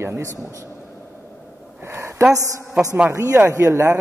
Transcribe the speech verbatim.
Christianismus. Das, was Maria hier lernt,